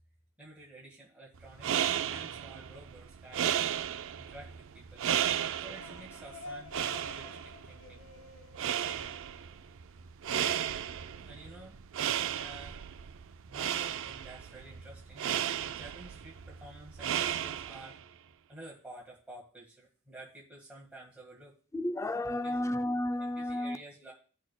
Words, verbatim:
Limited edition electronics and small robots that interact with people. So it's a mix of fun and futuristic thinking. And you know, uh, one thing that's really interesting is Japanese street performance and festivals are another part of pop culture that people sometimes overlook. In, in busy areas like